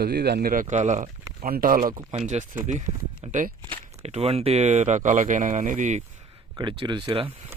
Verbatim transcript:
ఇది అన్ని రకాల పంటలకు పనిచేస్తుంది. అంటే ఎటువంటి రకాలకైనా కానీ ఇది ఇక్కడ చిరుసిర